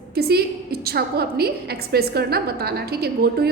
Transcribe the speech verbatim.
किसी इच्छा को अपनी एक्सप्रेस करना, बताना, ठीक है। Go to